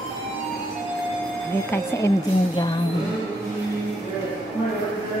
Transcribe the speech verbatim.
Tayo sa ending gang.